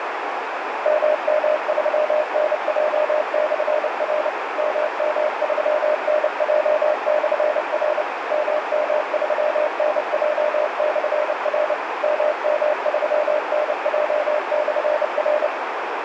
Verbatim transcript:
(no speech)